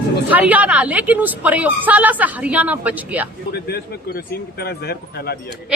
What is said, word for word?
हरियाणा, लेकिन उस प्रयोगशाला से हरियाणा बच गया। पूरे देश में केरोसिन की तरह जहर को फैला दिया गया।